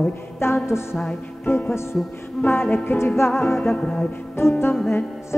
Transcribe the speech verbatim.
Tanto sai che quassù male che ti vada avrai tutta me.